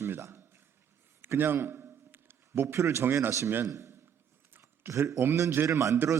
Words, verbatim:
입니다. 그냥 목표를 정해놨으면 없는 죄를 만들어서